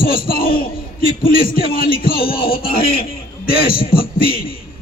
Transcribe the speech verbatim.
सोचता हूँ कि पुलिस के वहां लिखा हुआ होता है देशभक्ति।